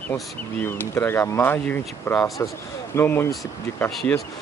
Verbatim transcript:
conseguiu entregar mais de vinte praças no município de Caxias.